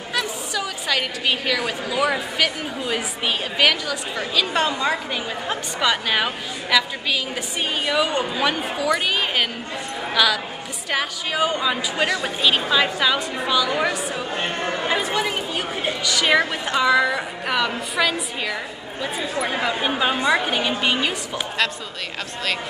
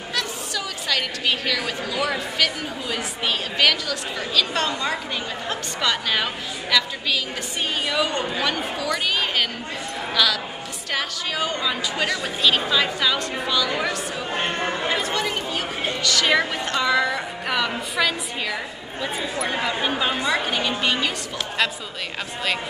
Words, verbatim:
I'm so excited to be here with Laura Fitton, who is the evangelist for inbound marketing with HubSpot now, after being the C E O of one forty and uh, Pistachio on Twitter with eighty-five thousand followers. So I was wondering if you could share with our um, friends here what's important about inbound marketing and being useful. Absolutely, absolutely.